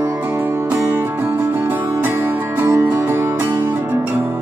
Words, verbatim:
(no speech)